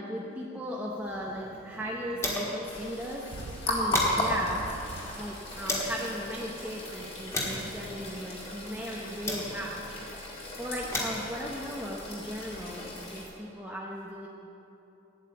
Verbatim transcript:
with people of uh, like higher social status. I mean, yeah, like um, having many kids and getting like married really fast. Or like uh, what I know of in general, like, these people out in the